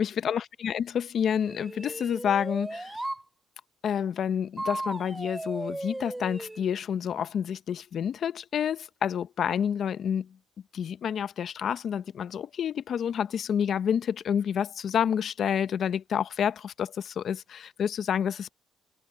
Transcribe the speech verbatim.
Mich würde auch noch mega interessieren, äh, würdest du so sagen, ähm, wenn dass man bei dir so sieht, dass dein Stil schon so offensichtlich Vintage ist? Also, bei einigen Leuten, die sieht man ja auf der Straße und dann sieht man so: „Okay, die Person hat sich so mega Vintage irgendwie was zusammengestellt oder legt da auch Wert drauf, dass das so ist.“ Würdest du sagen, das ist